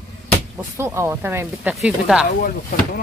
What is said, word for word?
بصوا اه تمام بالتخفيف بتاعها.